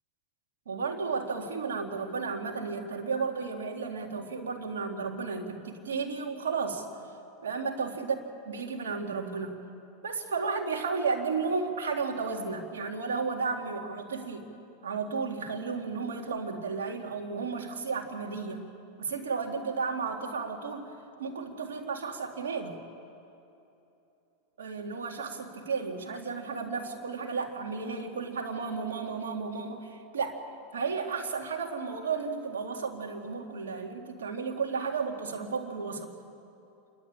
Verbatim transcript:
وبرضه هو التوفيق من عند ربنا عامة، هي التربية برضه هي ما إلا إنها توفيق برضه من عند ربنا، أنت بتجتهدي وخلاص. أما التوفيق ده بيجي من عند ربنا بس. فالواحد بيحاول يقدم لهم حاجة متوازنة يعني، ولا هو دعم عاطفي على طول يخليهم إن هم يطلعوا متدلعين أو هم شخصية اعتمادية. بس أنت لو قدمت دعم عاطفي على طول ممكن الطفل يطلع شخص اعتمادي، ان هو شخص اتكالي مش عايز يعمل حاجه بنفسه، كل حاجه لا اعمليها لي، كل حاجه ماما ماما ماما ماما لا. فهي احسن حاجه في الموضوع ان انت تبقى وسط بين الامور كلها، ان انت تعملي كل حاجه بالتصرفات بالوسط.